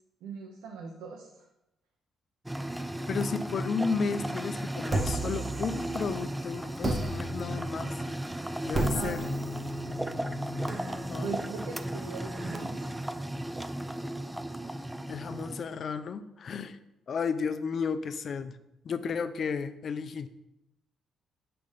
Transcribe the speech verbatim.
me gustan las dos. Pero si por un mes tienes que comer solo un producto y no puedes comer nada más, debe ser... El jamón serrano. Ay, Dios mío, qué sed. Yo creo que elegí